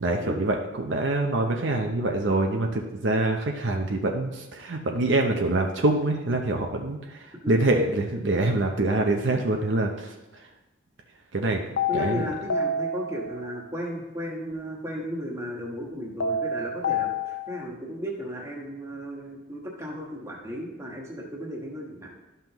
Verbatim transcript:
Đấy kiểu như vậy cũng đã nói với khách hàng như vậy rồi, nhưng mà thực ra khách hàng thì vẫn vẫn nghĩ em là kiểu làm chung ấy, thế là kiểu họ vẫn liên hệ để, để em làm từ A đến Z luôn, thế là cái này Thực ra thì cái là khách hàng hay có kiểu rằng là quen quen ờ, quen cái người mà đầu mối của mình rồi, với lại là có thể là khách hàng cũng biết rằng là em ờ, cấp cao hơn quản lý và em sẽ giải quyết vấn đề nhanh hơn chẳng hạn.